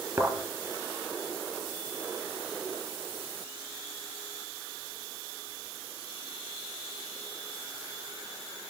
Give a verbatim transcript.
(no speech)